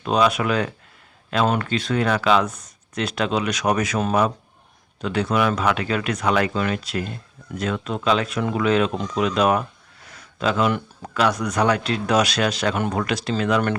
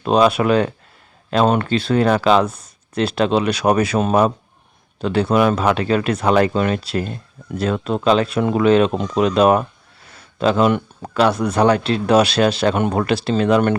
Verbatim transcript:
তো আসলে এমন কিছুই না কাজ, চেষ্টা করলে সবই সম্ভব। তো দেখুন আমি ভার্টিক্যালটি ঝালাই করে নিচ্ছি, যেহেতু কালেকশনগুলো এরকম করে দেওয়া। তো এখন কাজ ঝালাইটি দেওয়া শেষ, এখন ভোল্টেজটি মেজারমেন্ট